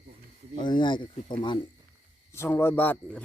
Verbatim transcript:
เอาง่ายๆก็คือประมาณสองร้อยบาท